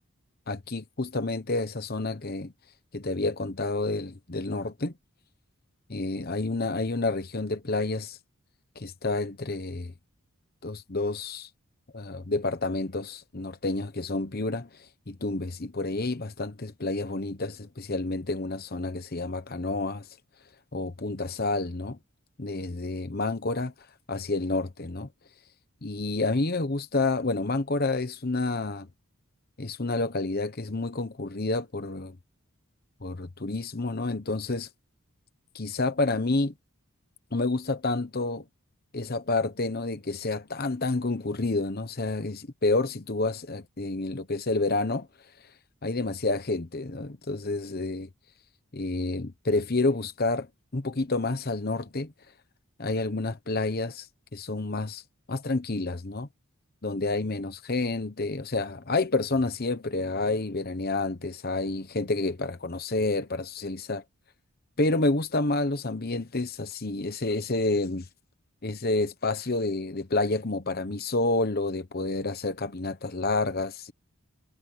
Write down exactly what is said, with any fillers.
aquí justamente a esa zona que, que te había contado del, del norte. Eh, hay una, hay una región de playas que está entre dos, dos ah, departamentos norteños que son Piura y Tumbes. Y por ahí hay bastantes playas bonitas, especialmente en una zona que se llama Canoas o Punta Sal, ¿no? Desde Máncora hacia el norte, ¿no? Y a mí me gusta, bueno, Máncora es una, es una localidad que es muy concurrida por, por turismo, ¿no? Entonces, quizá para mí no me gusta tanto esa parte, ¿no? De que sea tan, tan concurrido, ¿no? O sea, es peor si tú vas a- en lo que es el verano, hay demasiada gente, ¿no? Entonces, eh, eh, prefiero buscar un poquito más al norte. Hay algunas playas que son más, más tranquilas, ¿no? Donde hay menos gente, o sea, hay personas siempre, hay veraneantes, hay gente que para conocer, para socializar, pero me gustan más los ambientes así, ese, ese, ese espacio de, de playa como para mí solo, de poder hacer caminatas largas.